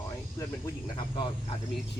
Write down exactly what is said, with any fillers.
น้อยเพื่อนเป็นผู้หญิงนะครับก็อาจจะมี